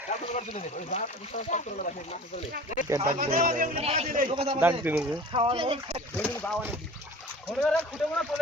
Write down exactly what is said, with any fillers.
ডাক দিন